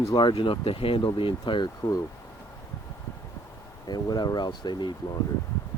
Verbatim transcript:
large enough to handle the entire crew and whatever else they need longer.